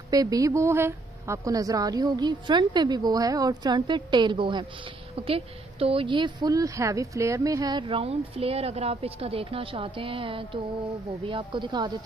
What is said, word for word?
पे भी बो है, आपको नजर आ रही होगी, फ्रंट पे भी बो है और फ्रंट पे टेल बो है। ओके, तो ये फुल हैवी फ्लेयर में है। राउंड फ्लेयर अगर आप इसका देखना चाहते हैं तो वो भी आपको दिखा देते